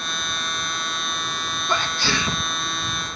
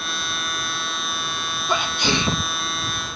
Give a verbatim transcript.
What?